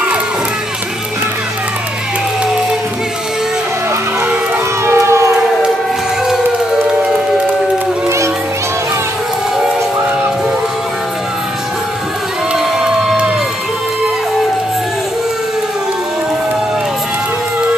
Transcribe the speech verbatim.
(no speech)